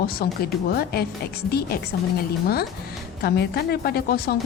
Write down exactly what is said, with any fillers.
kosong kedua, f(x) dx sama dengan lima. Kami ambilkan daripada kosong